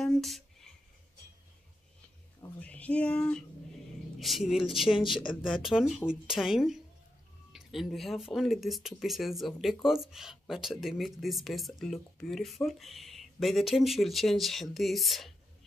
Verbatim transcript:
and over here she will change that one with time. And we have only these two pieces of decors, but they make this space look beautiful. By the time she will change this,